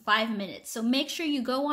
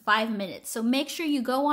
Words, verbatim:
five minutes. So make sure you go on